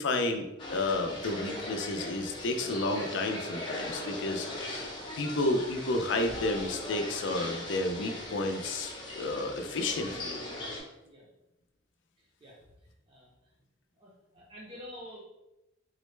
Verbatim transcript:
Identifying uh, the weaknesses is takes a long time sometimes because people people hide their mistakes or their weak points uh, efficiently. Yeah, yeah, uh, uh, and you know